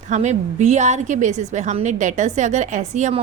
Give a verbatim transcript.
हमें B are के basis पे हमने डेटर से अगर ऐसी अमाउंट